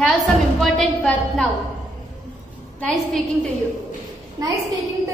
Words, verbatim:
I have some important work now. Nice speaking to you. Nice speaking to you.